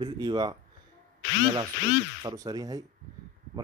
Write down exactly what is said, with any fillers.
bil iyo meelahaas uu qarsaran yahay.